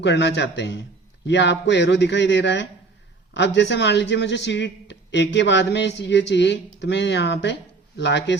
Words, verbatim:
करना चाहते हैं। ये आपको एरो दिखाई दे रहा है। अब जैसे मान लीजिए मुझे शीट एक के बाद में ये चाहिए, तो मैं यहाँ पे लाके